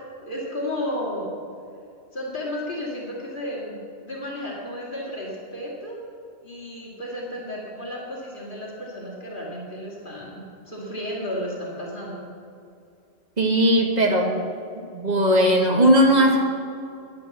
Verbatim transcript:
Es como, son temas que yo siento que se deben de manejar como desde el respeto y pues entender como la posición de las personas que realmente lo están sufriendo, lo están pasando. Sí, pero bueno, uno no hace